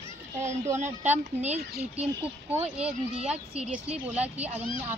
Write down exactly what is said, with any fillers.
Donald Trump ने Tim Cook को ये दिया सीरियसली बोला कि अगर आप